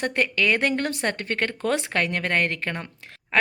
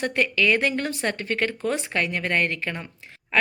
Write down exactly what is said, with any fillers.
മാസത്തെ ഏതെങ്കിലും certificate course കഴിഞ്ഞവരായിരിക്കണം.